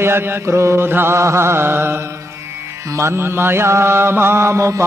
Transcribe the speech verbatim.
क्रोधाः मन्मया मामुप